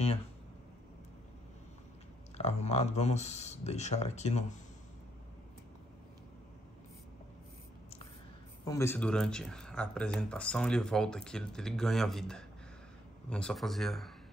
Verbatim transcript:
arrumado. Vamos deixar aqui no... Vamos ver se durante a apresentação ele volta aqui, ele, ele ganha vida. Vamos só fazer